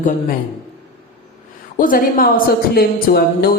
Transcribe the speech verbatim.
gunmen. Uzalima also claimed to have known